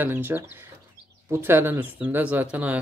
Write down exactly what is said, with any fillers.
Gelince bu telin üstünde zaten